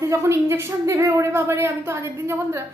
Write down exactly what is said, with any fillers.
যখন ইঞ্জেকশন দেবে, ওরে বাবারে, আমি তো আগের দিন যখন